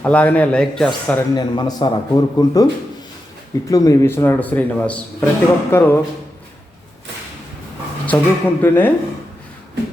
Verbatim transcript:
అలాగనే లైక్ చేస్తారని నేను మనసారా కోరుకుంటూ, ఇట్లు మీ విశ్వనాథుడు శ్రీనివాస్. ప్రతి ఒక్కరూ చదువుకుంటూనే